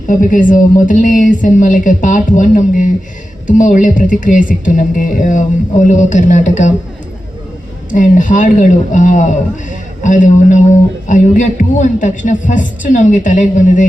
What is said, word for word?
Because ಮೊದಲನೇ cinema like part one ನಮಗೆ ತುಂಬ ಒಳ್ಳೆ ಪ್ರತಿಕ್ರಿಯೆ ಸಿಕ್ತು ನಮಗೆ ಆಲ್ ಓವರ್ ಕರ್ನಾಟಕ. ಆ್ಯಂಡ್ ಹಾಡುಗಳು ಅದು ನಾವು ಆ ಯೋಗ್ಯ ಟೂ ಅಂದ ತಕ್ಷಣ ಫಸ್ಟ್ ನಮಗೆ ತಲೆಗೆ ಬಂದಿದೆ